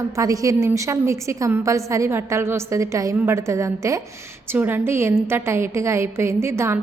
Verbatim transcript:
పదిహేను నిమిషాలు mixie compulsory పట్టాల్సి వస్తుంది, టైం పడుతుంది అంతే. చూడండి ఎంత టైట్గా అయిపోయింది. దాంట్లో